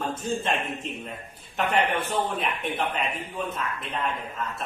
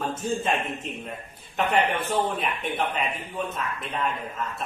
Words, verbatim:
มันชื่นใจจริงๆเลยกาแฟเบลโซ่เนี่ยเป็นกาแฟที่พี่อ้วนขาดไม่ได้เลยนะคะ